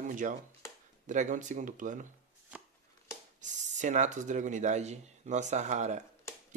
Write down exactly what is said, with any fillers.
Mundial, Dragão de Segundo Plano, Senatus Dragonidade, nossa rara